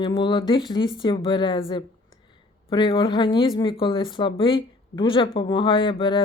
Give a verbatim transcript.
молодих листів берези. При організмі, коли слабий, дуже допомагає береза.